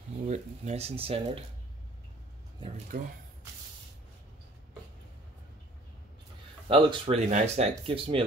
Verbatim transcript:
Move it nice and centered. There we go. That looks really nice. That gives me a